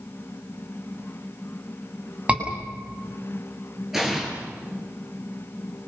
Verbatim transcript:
(no speech)